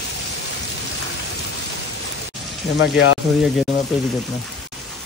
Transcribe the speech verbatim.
ये मैं गया थोड़ी गेंद में पेज कितना